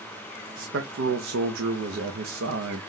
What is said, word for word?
The spectral soldier was at his side.